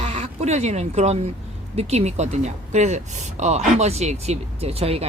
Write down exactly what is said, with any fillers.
쫙 뿌려지는 그런 느낌이 있거든요. 그래서 어, 한 번씩 집 저희가